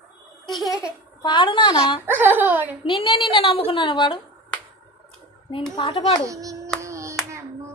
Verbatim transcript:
పాడు నానా, నిన్నే నిన్నే నమ్ముకున్నాను. పాడు, నేను పాట పాడు.